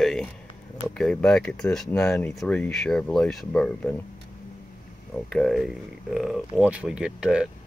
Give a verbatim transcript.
Okay, okay, back at this ninety-three Chevrolet Suburban. Okay, uh, once we get that